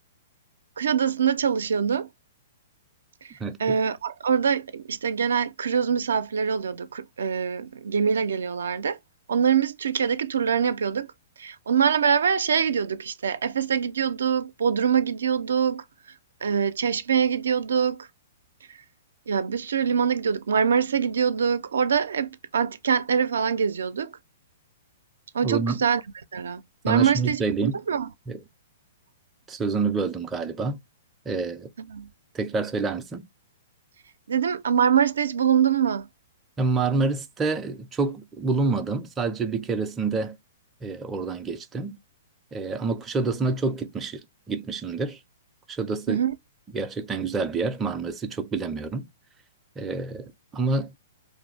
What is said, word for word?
Kuşadası'nda çalışıyordu. Evet. Eee, o orada, işte, gelen cruise misafirleri oluyordu. Ku eee, gemiyle geliyorlardı. Onların biz Türkiye'deki turlarını yapıyorduk. Onlarla beraber şeye gidiyorduk, işte, Efes'e gidiyorduk, Bodrum'a gidiyorduk, eee, Çeşme'ye gidiyorduk. Ya, bir sürü limana gidiyorduk. Marmaris'e gidiyorduk. Orada hep antik kentleri falan geziyorduk. O O çok zaman güzeldi mesela. sana şunu Marmaris'te hiç söyleyeyim. bulundun mu? E, Sözünü böldüm galiba. E, tekrar söyler misin? Dedim, Marmaris'te hiç bulundun mu? Ya Marmaris'te çok bulunmadım. Sadece bir keresinde e, oradan geçtim. E, ama Kuşadası'na çok gitmiş, gitmişimdir. Hı Kuşadası hı. gerçekten güzel bir yer. Marmaris'i çok bilemiyorum. E, ama